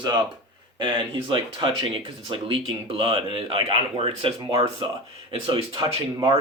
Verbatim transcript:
up, and he's, like, touching it because it's, like, leaking blood, and, it, like, on where it says Martha, and so he's touching Martha.